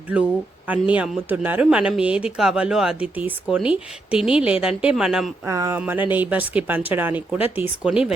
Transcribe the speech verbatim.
గుడ్లు అన్నీ అమ్ముతున్నారు. మనం ఏది కావాలో అది తీసుకొని తిని లేదంటే మనం మన నైబర్స్కి పంచడానికి కూడా తీసుకొని